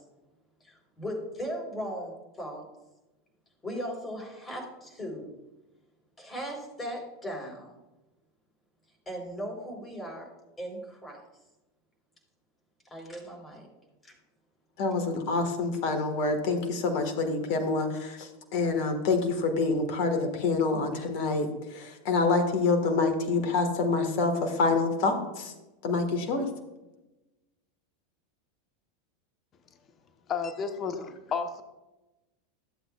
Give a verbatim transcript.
with their wrong thoughts, we also have to cast that down and know who we are in Christ. I yield my mic. That was an awesome final word. Thank you so much, Lady Pamela. And um, thank you for being part of the panel on tonight. And I'd like to yield the mic to you, Pastor Marcel, for final thoughts. The mic is yours. Uh, this was awesome.